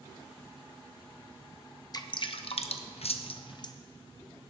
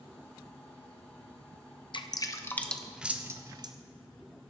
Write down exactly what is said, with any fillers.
(no speech)